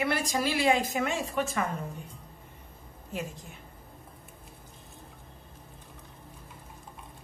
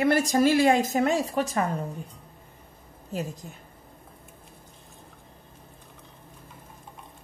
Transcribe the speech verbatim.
ये मैंने छन्नी लिया, इससे मैं इसको छान लूंगी। ये देखिए